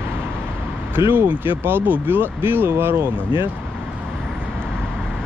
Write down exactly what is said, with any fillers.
Клювом тебе по лбу била, била ворона, нет?